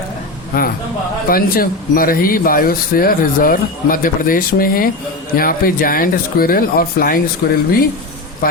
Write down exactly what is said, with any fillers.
हाँ, Pachmarhi biosphere reserve Madhya Pradesh में है। यहाँ पे जायंट स्क्विरल और फ्लाइंग स्क्विरल भी